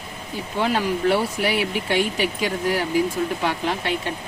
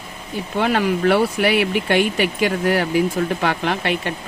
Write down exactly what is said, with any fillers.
இப்போ நம்ம ப்ளவுஸில் எப்படி கை தைக்கிறது அப்படின்னு சொல்லிட்டு பார்க்கலாம். கை கட்